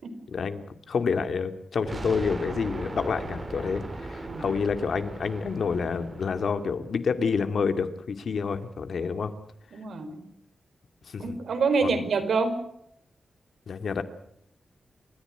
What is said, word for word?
Anh không để lại trong chúng tôi kiểu cái gì đọng lại cả kiểu thế. Hầu như là kiểu anh anh anh nổi là là do kiểu Big Daddy là mời được Huy Chi thôi kiểu thế đúng không? Đúng rồi. Ông, ông có nghe nhạc Còn Nhật không? nhạc Nhật ạ,